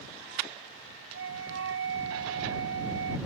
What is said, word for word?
(no speech)